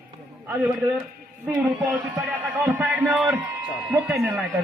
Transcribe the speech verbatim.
आगे बढ़ते हुए दूर पहुंच चुका गया था ऑफ साइड में और मुक्का निर्णय कर